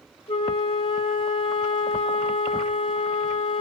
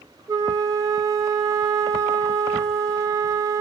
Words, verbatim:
(no speech)